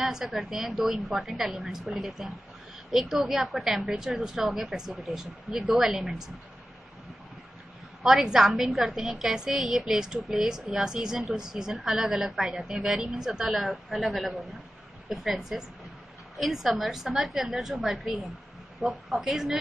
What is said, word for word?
ऐसा करते हैं, दो इंपॉर्टेंट एलिमेंट्स को ले लेते हैं। एक तो हो गया आपका टेम्परेचर, दूसरा हो गया प्रेसिपिटेशन। ये दो एलिमेंट्स हैं और एग्जामिन करते हैं कैसे ये प्लेस टू प्लेस या सीजन टू सीजन अलग अलग पाए जाते हैं। वेरी मीन्स होता अलग अलग अलग होना, डिफरेंसेस। इन समर समर के अंदर जो मर्करी है वो ओकेजनली